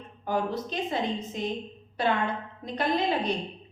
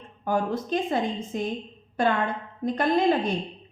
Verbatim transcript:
और उसके शरीर से प्राण निकलने लगे।